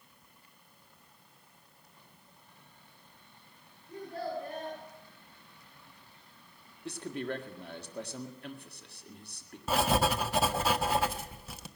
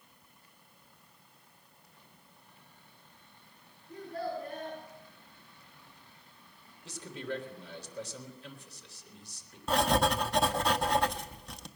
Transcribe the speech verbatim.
This could be recognized by some emphasis in his speech.